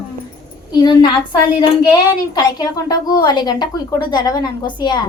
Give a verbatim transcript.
ಇನ್ನೊಂದು ನಾಲ್ಕು ಸಾಲ ಇರೋಂಗೆ ನೀನು ಕಳೆ ಕೇಳ್ಕೊಂಡೋಗು ಅಲ್ಲಿ ಗಂಟ ಕುಯ್ಕೊಡು ದರವ ನನಗೋಸಿಯ